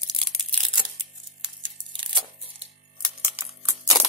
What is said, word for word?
(no speech)